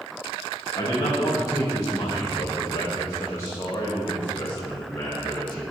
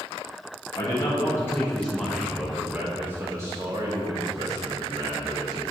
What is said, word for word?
I did not want to take his money, but the reference of the story was just a grand